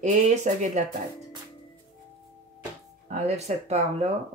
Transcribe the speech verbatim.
et ça vient de la tête. Enlève cette part-là.